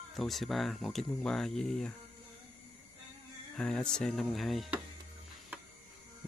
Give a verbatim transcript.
Toshiba một chín bốn ba với hai H C năm nghìn hai trăm